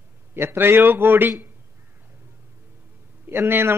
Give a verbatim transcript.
എത്രയോ കോടി എന്നേ